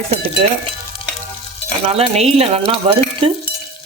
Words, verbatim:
செட்டுக்கு. அதனால் நெய்யில் நல்லா வறுத்து